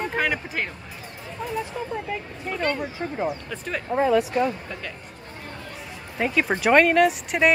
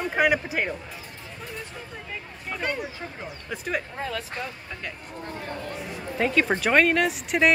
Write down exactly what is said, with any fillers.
Some kind of potato. Oh, let's go for a baked potato okay. over at Troubadour. Let's do it. All right, let's go. Okay. Thank you for joining us today.